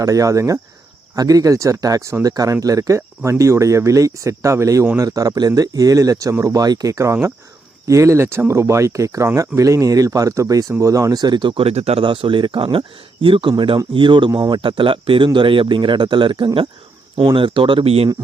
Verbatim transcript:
கிடையாதுங்க. Agriculture tax வந்து கரண்ட்டில் இருக்குது. வண்டியுடைய விலை செட்டா விலை ஓனர் தரப்பிலேருந்து ஏழு லட்சம் ரூபாய் கேட்குறாங்க. ஏழு லட்சம் ரூபாய் கேட்குறாங்க. விலை நேரில் பார்த்து பேசும்போது அனுசரித்து குறைத்து தரதா சொல்லியிருக்காங்க. இருக்கும் இடம் ஈரோடு மாவட்டத்தில் பெருந்துறை அப்படிங்கிற இடத்துல இருக்குங்க. ஓனர் தொடர்பு எண்